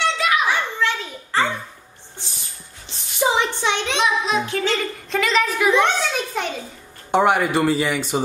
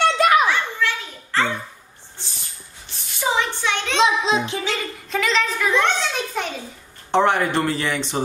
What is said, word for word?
my God! I'm ready. I'm yeah. so excited. Look, look, yeah. can, you, can you guys do this? More than excited. Alrighty, Doomy Gang. So